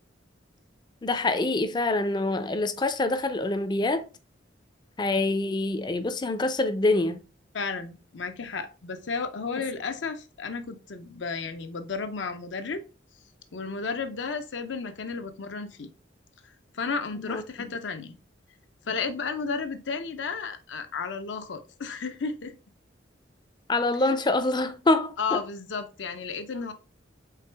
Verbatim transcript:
ده حقيقي فعلا انه الاسكواش لو دخل الاولمبياد هي يعني بصي هنكسر الدنيا. فعلا معاكي حق، بس هو هو بس للأسف أنا كنت ب... يعني بتدرب مع مدرب، والمدرب ده ساب المكان اللي بتمرن فيه، فأنا قمت رحت حتة تانية، فلقيت بقى المدرب التاني ده على الله خالص. على الله ان شاء الله. اه بالظبط، يعني لقيت ان هو